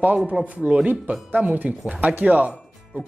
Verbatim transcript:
Paulo para Floripa, tá muito em conta. Aqui, ó, o